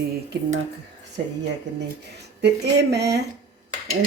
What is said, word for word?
ਕਿੰਨਾ ਸਹੀ ਹੈ ਕਿ ਨਹੀਂ। ਤੇ ਇਹ ਮੈਂ